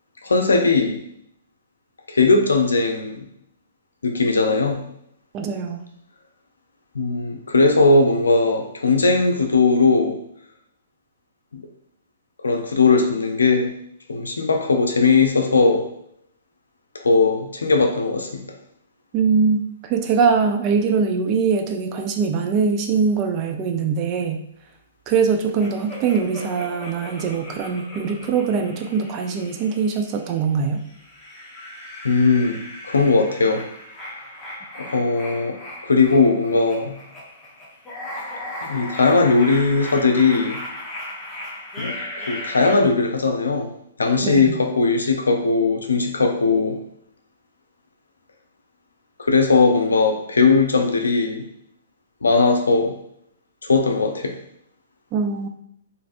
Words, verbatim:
컨셉이 계급 전쟁 느낌이잖아요. 맞아요. 음, 그래서 뭔가 경쟁 구도로 그런 구도를 잡는 게 좀 신박하고 재미있어서 더 챙겨봤던 것 같습니다. 음, 그 제가 알기로는 요리에 되게 관심이 많으신 걸로 알고 있는데, 그래서 조금 더 흑백 요리사나 이제 뭐 그런 요리 프로그램에 조금 더 관심이 생기셨었던 건가요? 음, 그런 것 같아요. 어, 그리고 뭔가 이 다양한 요리사들이 그 다양한 요리를 하잖아요. 네. 양식하고 일식하고 중식하고 그래서 뭔가 배울 점들이 많아서 좋았던 것 같아요. 어,